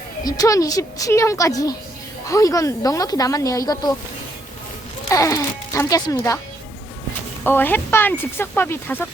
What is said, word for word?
이천이십칠 년까지 어 이건 넉넉히 남았네요. 이것도 에, 담겠습니다. 어 햇반 즉석밥이 다섯